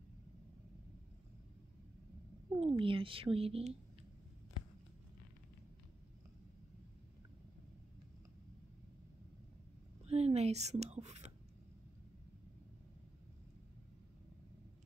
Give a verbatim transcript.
Oh, yeah, sweetie. What a nice loaf.